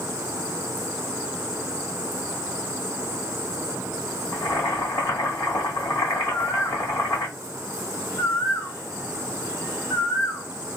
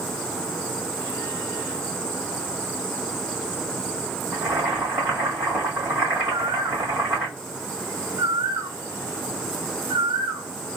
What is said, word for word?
(no speech)